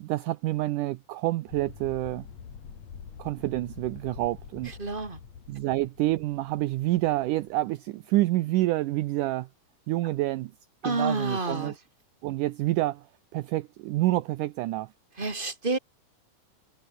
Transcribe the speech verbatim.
Das hat mir meine komplette Confidence w geraubt und Klar. seitdem habe ich wieder jetzt habe ich fühle ich mich wieder wie dieser Junge, der ins Gymnasium gekommen Ah. ist und jetzt wieder perfekt nur noch perfekt sein darf. Verstehe.